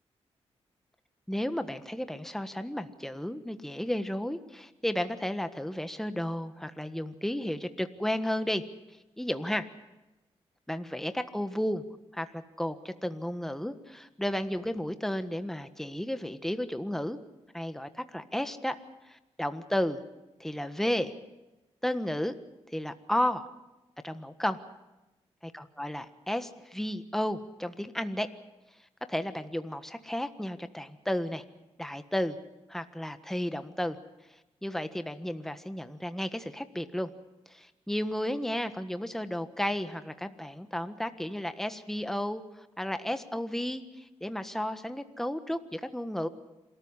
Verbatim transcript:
Nếu mà bạn thấy cái bảng so sánh bằng chữ nó dễ gây rối, thì bạn có thể là thử vẽ sơ đồ hoặc là dùng ký hiệu cho trực quan hơn đi. Ví dụ ha, bạn vẽ các ô vuông hoặc là cột cho từng ngôn ngữ, rồi bạn dùng cái mũi tên để mà chỉ cái vị trí của chủ ngữ, hay gọi tắt là S đó. Động từ thì là V, tân ngữ thì là O ở trong mẫu câu, hay còn gọi là ét vê o trong tiếng Anh đấy. Có thể là bạn dùng màu sắc khác nhau cho trạng từ này, đại từ hoặc là thì động từ. Như vậy thì bạn nhìn vào sẽ nhận ra ngay cái sự khác biệt luôn. Nhiều người ở nhà còn dùng cái sơ đồ cây hoặc là các bảng tóm tắt kiểu như là ét vê o hoặc là ét ô vê để mà so sánh cái cấu trúc giữa các ngôn ngữ.